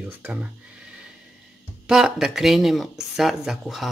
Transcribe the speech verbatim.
ljuskama. Pa da krenemo sa zakuhavanjem.